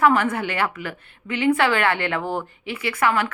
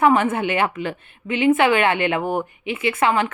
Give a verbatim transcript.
सामान झालं आहे आपलं, बिलिंगचा वेळ आलेला. व एक एक सामान